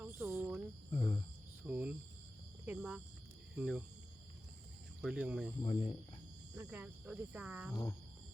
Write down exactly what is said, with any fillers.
สองศูนย์เออศูนย์เห็นบ่เห็นอยู่ไปเรื่องไหมวันนี้นักการตัวที่สาม